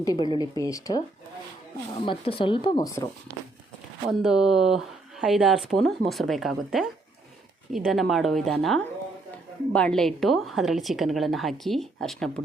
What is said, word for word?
ಶುಂಠಿ ಬೆಳ್ಳುಳ್ಳಿ ಪೇಸ್ಟ್ ಮತ್ತು ಸ್ವಲ್ಪ ಮೊಸರು, ಒಂದು ಐದಾರು ಸ್ಪೂನು ಮೊಸರು ಬೇಕಾಗುತ್ತೆ. ಇದನ್ನು ಮಾಡೋ ವಿಧಾನ: ಬಾಣಲೆ ಇಟ್ಟು ಅದರಲ್ಲಿ ಚಿಕನ್ಗಳನ್ನು ಹಾಕಿ ಅರಿಶಿನ ಪುಡಿ